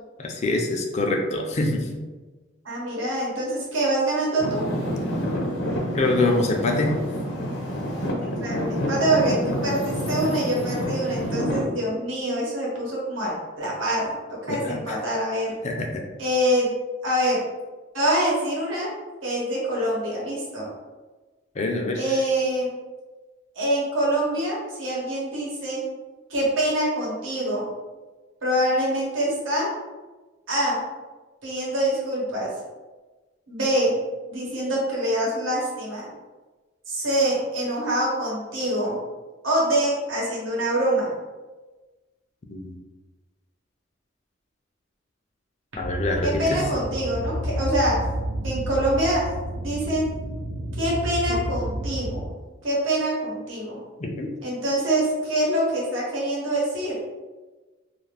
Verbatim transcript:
Así es, es correcto. Ah, mira, entonces, ¿qué vas ganando tú? Creo que vamos a empate. Sí, claro, empate porque tú perdiste una y yo perdí una. Entonces, Dios mío, eso se puso como a la par. Toca desempatar. A ver, eh, a ver, te voy a decir una que es de Colombia, listo. A ver, a ver. Eh, en Colombia, si alguien dice, qué pena contigo, probablemente está A, pidiendo disculpas, B, diciendo que le das lástima, C, enojado contigo o D, haciendo una broma. A ver, ¿me la Qué pena repites? contigo, ¿no? Que, o sea, en Colombia dicen, qué pena contigo, qué pena contigo. Entonces, ¿qué es lo que está queriendo decir?